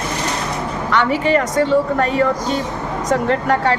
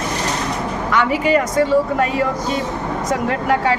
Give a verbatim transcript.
आम्ही काही असे लोक नाही आहोत की संघटना काढ